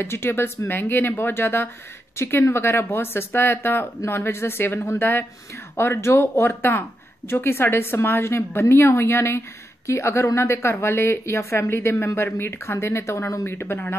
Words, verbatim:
Vegetables ਮਹਿੰਗੇ ਨੇ ਬਹੁਤ ਜ਼ਿਆਦਾ, ਚਿਕਨ ਵਗੈਰਾ ਬਹੁਤ ਸਸਤਾ ਹੈ, ਤਾਂ ਨੌਨ ਵੈਜ ਦਾ ਸੇਵਨ ਹੁੰਦਾ ਹੈ। ਔਰ ਜੋ ਔਰਤਾਂ ਜੋ ਕਿ ਸਾਡੇ ਸਮਾਜ ਨੇ ਬੰਨੀਆਂ ਹੋਈਆਂ ਨੇ ਕਿ ਅਗਰ ਉਹਨਾਂ ਦੇ ਘਰ ਵਾਲੇ ਜਾਂ ਫੈਮਿਲੀ ਦੇ ਮੈਂਬਰ ਮੀਟ ਖਾਂਦੇ ਨੇ ਤਾਂ ਉਹਨਾਂ ਨੂੰ ਮੀਟ ਬਣਾਉਣਾ